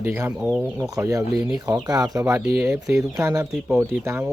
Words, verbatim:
สวัสดีครับโอ๊คนกเขายาวลีนี้ขอกราบสวัสดี เอฟ ซี ทุกท่านครับที่โปรดติดตาม